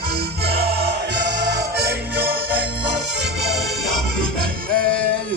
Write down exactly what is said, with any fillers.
(no speech)